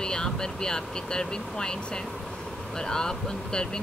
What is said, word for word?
तो यहाँ पर भी आपके कर्विंग पॉइंट्स हैं और आप उन कर्विंग